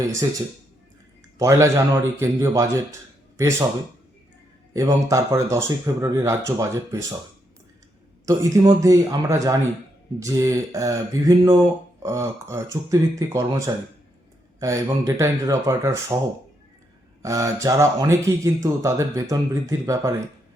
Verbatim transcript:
এসেছে। পয়লা জানুয়ারি কেন্দ্রীয় বাজেট পেশ হবে এবং তারপরে দশই ফেব্রুয়ারি রাজ্য বাজেট পেশ হবে। তো ইতিমধ্যেই আমরা জানি যে বিভিন্ন চুক্তিভিত্তিক কর্মচারী এবং ডেটা এন্ট্রি অপারেটর সহ যারা অনেকেই কিন্তু তাদের বেতন বৃদ্ধির ব্যাপারে